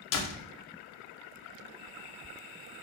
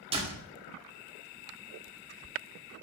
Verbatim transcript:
(no speech)